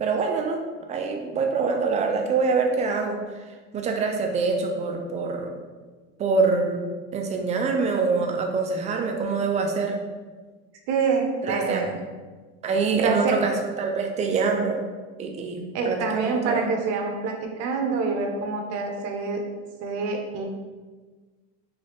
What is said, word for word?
Pero bueno, ¿no? Ahí voy probando, la verdad que voy a ver qué hago. Muchas gracias, de hecho, por, por, por enseñarme o aconsejarme cómo debo hacer. Sí, Gracias. este, Ahí en otro gracias. caso tal vez te llamo y, y Está bien platicamos para que todo. sigamos platicando y ver cómo te hace, se